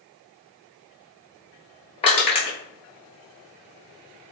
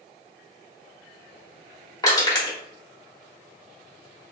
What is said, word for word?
(no speech)